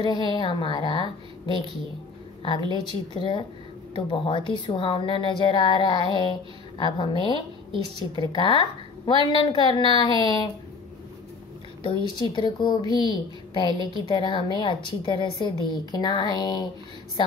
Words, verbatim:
है हमारा, देखिए अगले चित्र तो बहुत ही सुहावना नजर आ रहा है। अब हमें इस चित्र का वर्णन करना है, तो इस चित्र को भी पहले की तरह हमें अच्छी तरह से देखना है।